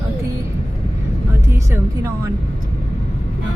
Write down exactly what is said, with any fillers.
เอาที่เอาที่เสริมที่นอนนะ